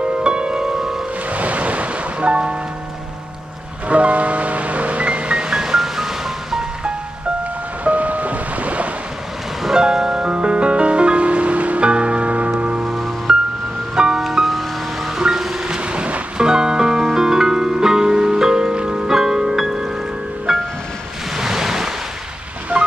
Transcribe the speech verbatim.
(no speech)